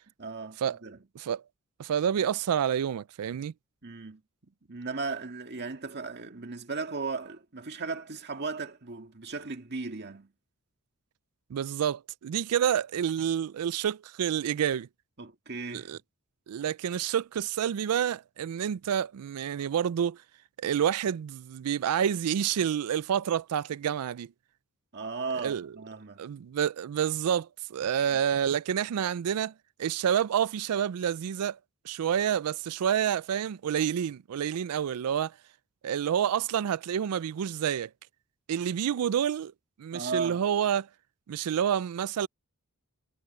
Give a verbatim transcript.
اه ف... ده. ف... فده بيأثر على يومك، فاهمني؟ امم انما ال- يعني انت ف... بالنسبة لك هو مفيش حاجة بتسحب وقتك ب... بشكل كبير يعني. بالظبط، دي كده ال... الشق الإيجابي. اوكي. لكن الشق السلبي بقى ان انت يعني برضو الواحد بيبقى عايز يعيش ال- الفترة بتاعت الجامعة دي. اه ال... فاهمة. ب... بالظبط. آه لكن احنا عندنا الشباب، اه في شباب لذيذة شوية، بس شوية فاهم، قليلين قليلين قوي، اللي هو اللي هو اصلا هتلاقيهم ما بيجوش زيك. اللي بيجوا دول مش اللي اه هو مش اللي هو مثلا